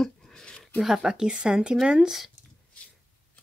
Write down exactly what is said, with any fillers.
You have aqui sentiments.